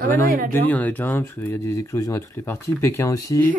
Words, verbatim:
Ah bah non, il y en a déjà. Denis, il y en a déjà un, parce qu'il y a des éclosions à toutes les parties. Pékin aussi.